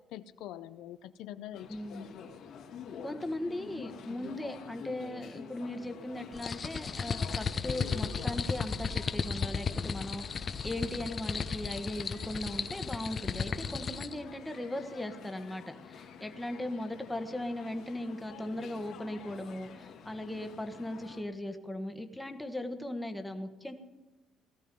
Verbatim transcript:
తెచ్చుకోవాలండి. అది ఖచ్చితంగా తెచ్చుకోవాలి. కొంతమంది ముందే అంటే ఇప్పుడు మీరు చెప్పింది ఎట్లా అంటే ఆహ్, ఫస్ట్ మొత్తానికి అంతా చెప్పేయకుండా లేకపోతే మనం ఏంటి అని వాళ్ళకి ఐడియా ఇవ్వకుండా ఉంటే బావుంటుంది. అయితే కొంతమంది ఏంటంటే రివర్స్ చేస్తారనమాట. ఎట్లా అంటే మొదట పరిచయం అయిన వెంటనే ఇంకా తొందరగా ఓపెన్ అయిపోవడము, అలాగే పర్సనల్స్ షేర్ చేసుకోవడము ఇట్లాంటివి జరుగుతూ ఉన్నాయి గదా! ముఖ్యంగా